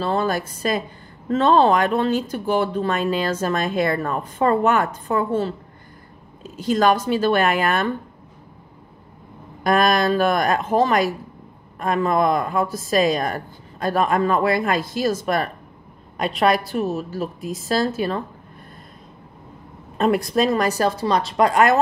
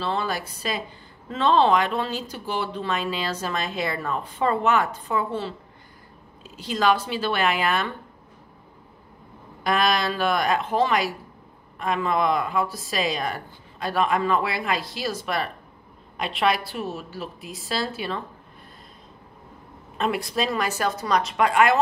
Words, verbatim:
know, like say, no, I don't need to go do my nails and my hair now. For what? For whom? He loves me the way I am. And uh, at home, I, I'm, uh, how to say, uh, I don't, I'm not wearing high heels, but I try to look decent, you know. I'm explaining myself too much, but I want